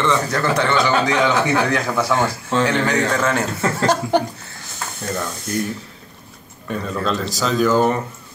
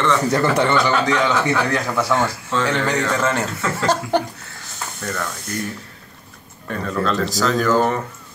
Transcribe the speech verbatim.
Ya contaremos algún día de los quince días que pasamos Madre en el Mediterráneo. Mira, aquí en el local de ensayo...